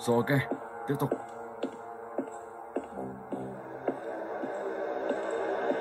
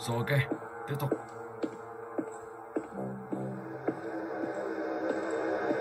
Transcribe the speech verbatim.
Rồi ok, tiếp tục.